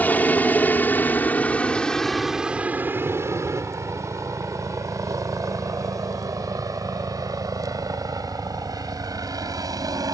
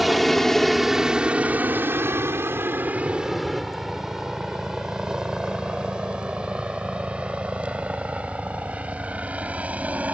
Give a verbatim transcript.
(no speech)